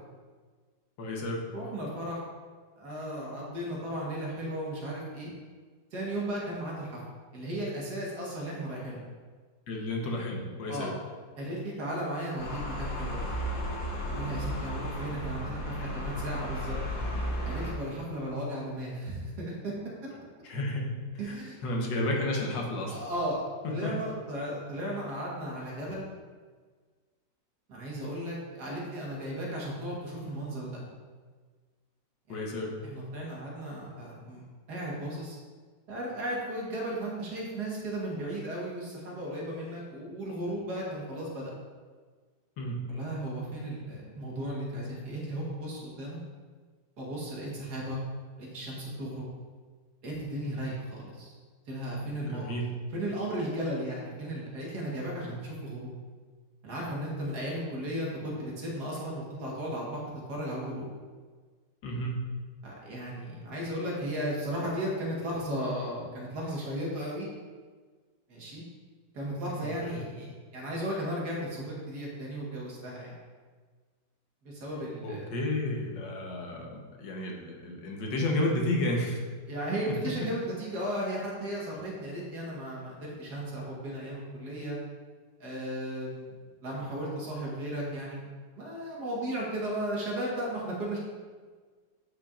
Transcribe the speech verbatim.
كويس أوي. رُحنا الفرح آآ، قضّينا طبعًا ليلة حلوة ومش عارف إيه، تاني يوم بقى كان ميعاد الحفلة، اللي هي الأساس أصلًا اللي إحنا رايحين له. اللي أنتم رايحين له، كويس أوي. آه، قالت لي: "تعالَ معايا هاوديك مكان حلو أوي." قُلت لها: "يا ستي هنروح فين؟ إحنا عندنا حفلة كمان ساعة بالضبط." قالت لي: "والحفلة بلا وجع دماغ." أنا مش جايباك هنا عشان الحفلة أصلًا. آه، طلعنا ط طلعنا قعدنا على جبل أنا عايز أقول لك قالت لي: "أنا جايباك عشان تقعد تشوف المنظر ده." كويس يعني أوي. إحنا طلعنا قعدنا آآ، م قاعد باصص، عارف قاعد فوق الجبل فأنت شايف ناس كده من بعيد أوي والسحابة قريبة منك و والغروب بقى كان خلاص بدأ. إمم. باقول لها: "هو فين ال الموضوع اللي أنتِ عايزاه فيه؟" قالت لي: "أهو بُص قدامك." بابُص لقيت سحابة، لقيت الشمس بتغرب، لقيت الدنيا رايقة خالص. قُلت لها: "فين الم جميل. فين الأمر الجلل يعني فين ال" قالت لي: "أنا جايباك عشان تشوف الغروب. أنا عارفة إن أنت من أيام الكلية أنت كنت بتسيبنا أصلًا وبتطلع تقعد على البحر تتفرج على الغروب." اهم. فيعني عايز أقول لك هي الصراحة ديّة كانت لحظة كانت لحظة شيقة أوي، ماشي، كانت لحظة أوكي. يعني يعني عايز أقول لك إن أنا رجعت لصديقتي ديّة تاني واتجوزتها يعني. بسبب ال أوكي، ده يعني ال ال الinvitation جابت نتيجة يعني. يعني هي الinvitation جابت نتيجة آه، هي حتى هي صارحتني قالت لي: "أنا ما ما قدرتش أنسى حُبنا أيام الكلية، آمم، لمّا حاولت أصاحب غيرك يعني." ما مواضيع كده بقى شباب بقى ما إحنا كنا ش